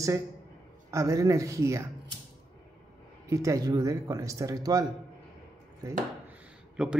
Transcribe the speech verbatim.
a ver energía y te ayude con este ritual. ¿Okay? Lo